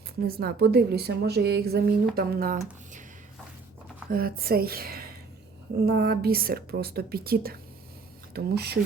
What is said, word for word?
Не знаю, подивлюся, може я їх заміню там на цей, на бісер просто петит. Тому що